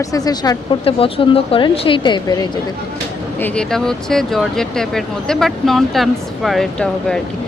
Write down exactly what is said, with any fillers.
সাইজের শার্ট পরতে পছন্দ করেন সেই টাইপের। এই যে দেখুন, এই যে এটা হচ্ছে জর্জেট টাইপের মধ্যে, বাট নন ট্রান্সফার এটা হবে আর কি।